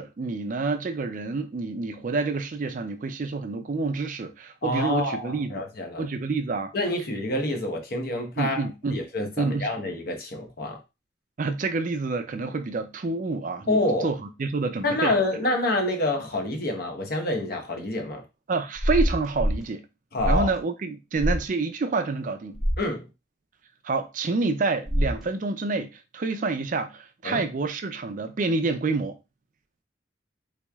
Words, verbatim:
你呢这个人，你你活在这个世界上，你会吸收很多公共知识。我比如我举个哦，例子，了解了。我举个例子啊，那你举一个例子，我听听嗯它嗯嗯也是怎么嗯样的一个情况？啊，这个例子呢可能会比较突兀啊，你做哦，好接受的准那备。那那那那个好理解吗？我先问一下，好理解吗？呃，非常好理解。然后呢，好，我给简单直接一句话就能搞定。嗯好，请你在两分钟之内推算一下泰嗯。国市场的便利店规模。